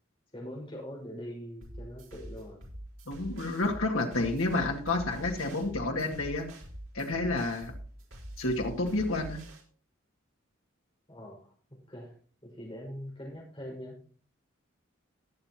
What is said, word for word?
Xe bốn chỗ để đi cho nó tiện luôn à. Đúng, rất rất là tiện. Nếu mà anh có sẵn cái xe bốn chỗ để anh đi á, em thấy là sự chọn tốt nhất của anh. Ờ, ok, vậy thì để em cân nhắc thêm nha.